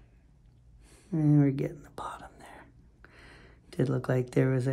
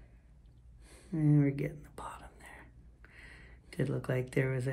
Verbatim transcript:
And we're getting the bottom there. Did look like there was a